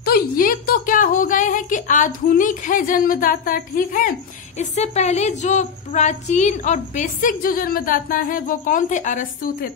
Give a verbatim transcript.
तो ये तो क्या हो गए हैं कि आधुनिक है जन्मदाता, ठीक है। इससे पहले जो प्राचीन और बेसिक जो जन्मदाता है वो कौन थे, अरस्तु थे।